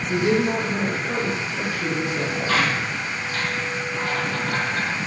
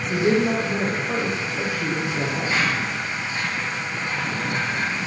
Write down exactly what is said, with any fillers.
She did not know at first that she was bad.